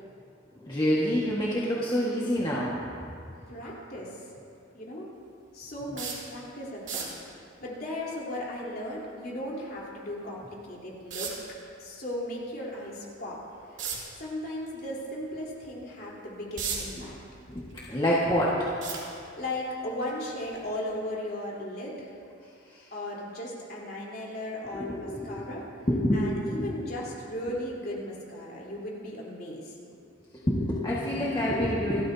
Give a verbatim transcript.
Really? You make it look so easy now. Practice, you know, so much practice I've done. But there's what I learned, you don't have to do complicated look, so make your eyes pop. Sometimes the simplest thing have the biggest impact. Like what? Like one shade all over your lid, or just an eyeliner or mascara, and even just really good mascara, you would be amazed. I feel like I've been doing